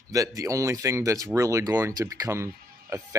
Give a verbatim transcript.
that the only thing that's really going to become a